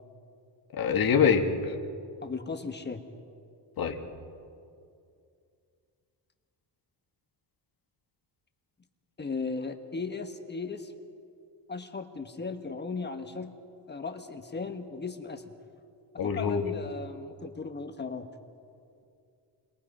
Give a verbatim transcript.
آه، الإجابة إيه؟ ابو القاسم الشام. طيب. آه، ايه اس ايه اسم اشهر تمثال فرعوني على شكل آه، راس انسان وجسم اسد؟ اتوقع ده قوله لي. ال- آه، ممكن تقول من غير خيارات.